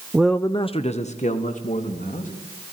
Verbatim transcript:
Well, the master doesn't scale much more than that.